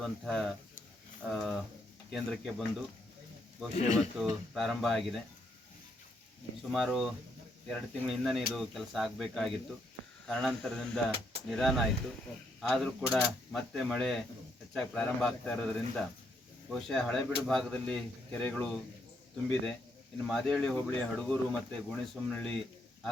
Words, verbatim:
ಅಂತಹ ಕೇಂದ್ರಕ್ಕೆ ಬಂದು ಬಹುಶಃ ಇವತ್ತು ಪ್ರಾರಂಭ ಆಗಿದೆ. ಸುಮಾರು ಎರಡು ತಿಂಗಳಿಂದನೇ ಇದು ಕೆಲಸ ಆಗಬೇಕಾಗಿತ್ತು. ಕಾರಣಾಂತರದಿಂದ ನಿಧಾನ ಆಯಿತು. ಆದರೂ ಕೂಡ ಮತ್ತೆ ಮಳೆ ಹೆಚ್ಚಾಗಿ ಪ್ರಾರಂಭ ಆಗ್ತಾ ಇರೋದ್ರಿಂದ ಬಹುಶಃ ಹಳೆಬೀಡು ಭಾಗದಲ್ಲಿ ಕೆರೆಗಳು ತುಂಬಿದೆ. ಇನ್ನು ಮಾದೇಹಳ್ಳಿ ಹೋಬಳಿಯ ಹಡಗೂರು ಮತ್ತು ಗೋಣಿಸೊಮ್ಮನಹಳ್ಳಿ